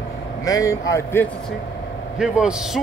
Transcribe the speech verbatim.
name, identity. Give us